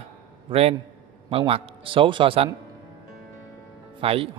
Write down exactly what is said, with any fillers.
ren mở ngoặc số so sánh phẩy